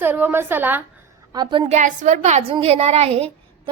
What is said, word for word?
सर्व मसाला आपण गॅसवर भाजून घेणार आहे।